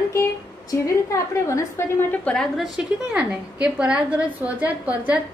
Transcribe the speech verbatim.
કે જેવી રીતે આપણે વનસ્પતિ માટે પરાગરજ શીખી ગયા ને કે પરાગરજ સ્વજાત પરજાત